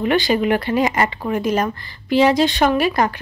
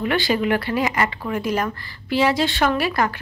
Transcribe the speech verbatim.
হলো সেগুলো এখানে অ্যাড করে দিলাম। পেঁয়াজের সঙ্গে কাঁকড়া